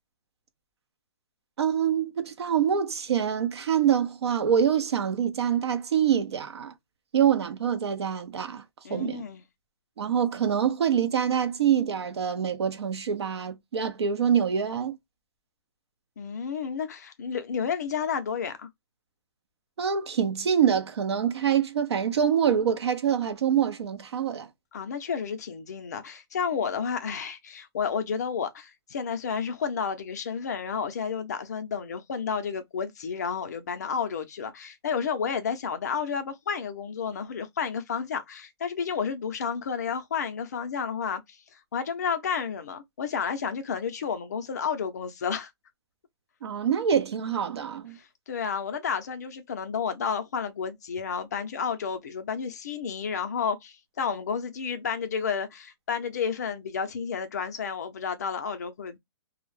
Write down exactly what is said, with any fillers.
嗯，不知道，目前看的话，我又想离加拿大近一点儿，因为我男朋友在加拿大后面，嗯。然后可能会离加拿大近一点儿的美国城市吧，呃，比如说纽约。嗯，那纽纽约离加拿大多远啊？嗯，挺近的，可能开车反正周末如果开车的话，周末是能开回来。啊，那确实是挺近的。像我的话，唉，我我觉得我现在虽然是混到了这个身份，然后我现在就打算等着混到这个国籍，然后我就搬到澳洲去了。但有时候我也在想，我在澳洲要不要换一个工作呢，或者换一个方向。但是毕竟我是读商科的，要换一个方向的话，我还真不知道干什么。我想来想去，可能就去我们公司的澳洲公司了。哦，那也挺好的。对啊，我的打算就是可能等我到了换了国籍，然后搬去澳洲，比如说搬去悉尼，然后在我们公司继续搬着这个搬着这一份比较清闲的砖，虽然我不知道到了澳洲会